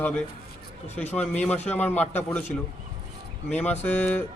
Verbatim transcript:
হবে। তো সেই সময় মে মাসে আমার মাঠটা পড়েছিল। মে মাসে